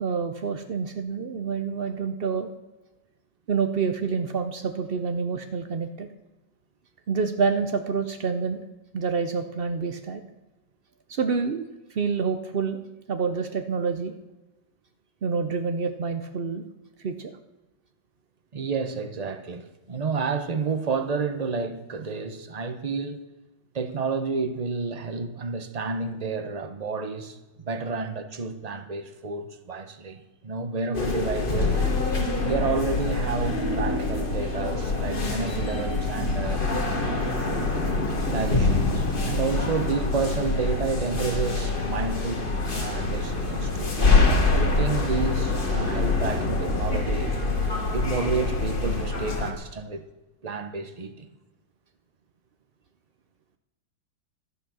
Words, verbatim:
Uh, first incident, why, why don't uh, you know peer feel informed, supportive, and emotional connected? This balanced approach strengthen the rise of plant-based diet. So, do you feel hopeful about this technology, you know, driven yet mindful future? Yes, exactly. You know, as we move further into like this, I feel technology it will help understanding their uh, bodies better and uh, choose plant-based foods wisely. You know, wearable devices they are already have practical data like energy levels and uh, digestions, and also the personal data it encourages mindful uh, decisions too. I think these uh, health tracking technology it motivates people to stay consistent with plant-based eating.